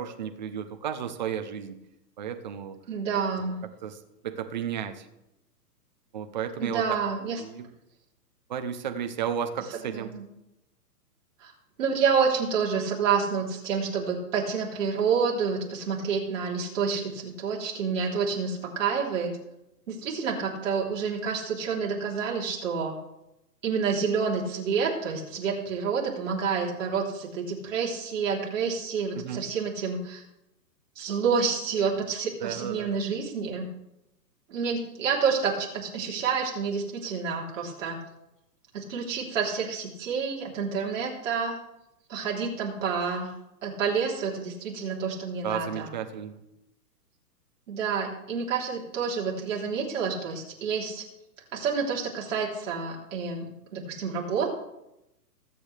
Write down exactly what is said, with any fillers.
прошлое не придет. У каждого своя жизнь, поэтому Да. как-то с это принять. Вот поэтому я вот так Да, я с и борюсь с агрессией. А у вас как с этим? Согласна. Ну, вот я очень тоже согласна вот с тем, чтобы пойти на природу, вот посмотреть на листочки, цветочки. Меня это очень успокаивает. Действительно, как-то уже, мне кажется, ученые доказали, что именно зеленый цвет, то есть цвет природы, помогает бороться с этой депрессией, агрессией, вот со Мгм. всем этим злостью от повсе- Да-да-да. повседневной жизни. Мне- я тоже так ощ- ощущаю, что мне действительно просто отключиться от всех сетей, от интернета, походить там по, э, по лесу, это действительно то, что мне Да, надо. замечательно. Да, и мне кажется, тоже вот я заметила, что есть, есть особенно то, что касается, эм, допустим, работ.